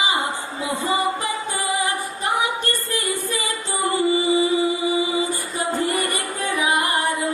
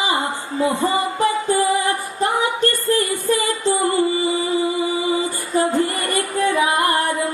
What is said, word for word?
मोहब्बत का किसी से तुम कभी इकरार